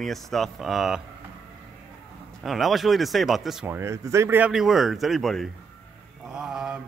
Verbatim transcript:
stuff. Uh, I don't know, not much really to say about this one. Does anybody have any words? Anybody? Um,